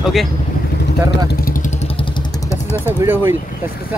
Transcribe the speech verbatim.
Okay. तर जसं जसं व्हिडिओ होईल तसं तसं